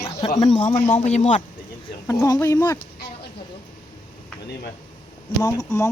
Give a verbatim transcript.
มันมองมันมองไปยี่หมดมันมองไปยี่หมดมองมอง